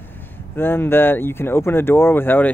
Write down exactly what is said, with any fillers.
Then that you can open a door without it